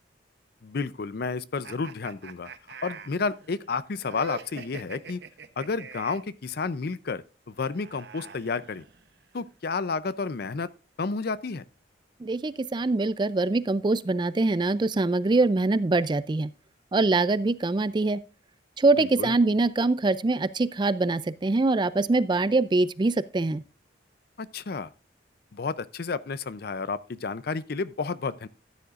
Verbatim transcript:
बिल्कुल, मैं इस पर ज़रूर ध्यान दूँगा। और मेरा एक आखिरी सवाल आपसे ये है कि अगर गाँव के किसान मिलकर वर्मी कंपोस्ट तैयार करें, तो क्या लागत और मेहनत कम हो जाती है? देखिए, किसान मिलकर वर्मी कंपोस्ट बनाते हैं ना, तो सामग्री और मेहनत बढ़ जाती है और लागत भी कम आती है। छोटे बिल्कुल। किसान भी ना कम खर्च में अच्छी खाद बना सकते हैं और आपस में बांट या बेच भी सकते हैं। अच्छा, बहुत अच्छे से आपने समझाया और आपकी जानकारी के लिए बहुत-बहुत धन्य